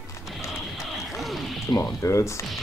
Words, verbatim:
Come on, dudes.